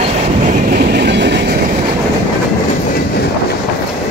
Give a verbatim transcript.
(no speech)